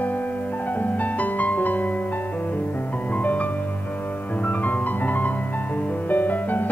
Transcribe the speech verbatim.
(no speech)